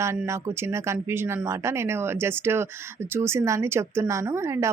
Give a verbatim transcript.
అని నాకు చిన్న కన్ఫ్యూజన్ అనమాట. నేను జస్ట్ చూసిన దాన్ని చెప్తున్నాను. అండ్